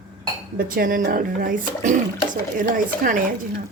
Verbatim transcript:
ਬੱਚਿਆਂ ਨੇ ਨਾਲ ਰਾਈਸ ਸੋ ਰਾਈਸ ਖਾਣੇ ਆ ਜੀ। ਹਾਂ